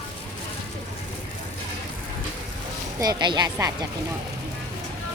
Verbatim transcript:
เตะกระยาศาสตร์จ้ะพี่น้อง